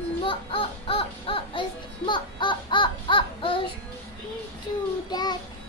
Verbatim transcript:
Mo's, Mo's, Mo's, do that.